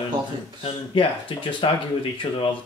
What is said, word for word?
And, and yeah, they just argue with each other all the